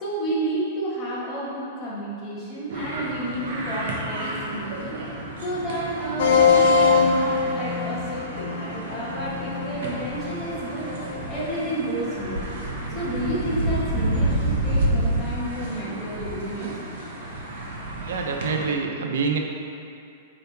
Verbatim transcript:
So we need to have a good communication and we need to talk very simple so that uh, it will come out like a scripting, right? Uh, but if the intention is good, everything goes smoothly. So do you think that seniors should take more time for younger individuals? Yeah, definitely. Being